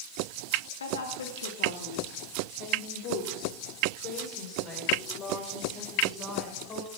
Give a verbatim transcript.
South Africa's government has been built creating slaves with large and heavy designs of